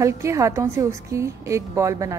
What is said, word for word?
हल्के हाथों से उसकी एक बॉल बना